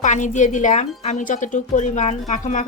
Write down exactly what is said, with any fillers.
পানি দিয়ে দিলাম। আমি যতটুকু পরিমাণ মাখা মাখা